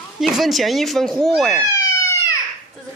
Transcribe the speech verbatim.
一分钱一分货哎。